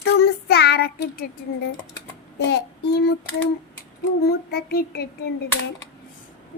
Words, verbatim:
മുത്തും സ്റ്റാറൊക്കെ ഇട്ടിട്ടുണ്ട്. ഈ മുത്തും പൂമുത്തൊക്കെ ഇട്ടിട്ടുണ്ട് ഞാൻ.